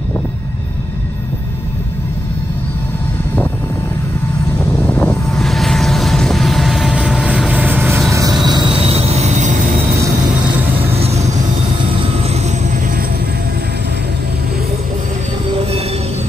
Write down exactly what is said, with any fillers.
(no speech)